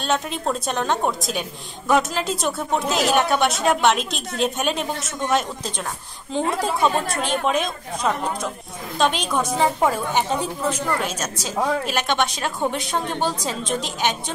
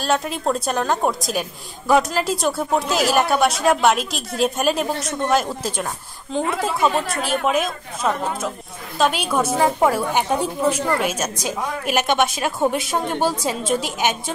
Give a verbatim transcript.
Lottery পরিচালনা করছিলেন। ঘটনাটি চোখে পড়তে এলাকাবাসীরা বাড়িটি ঘিরে ফেলেন এবং শুরু হয় উত্তেজনা। মুহূর্তে খবর ছড়িয়ে পড়ে সর্বত্র। তবে এই ঘটনার পরেও একাধিক প্রশ্ন রয়ে যাচ্ছে। এলাকাবাসীরা ক্ষোভের সঙ্গে বলছেন, যদি একজন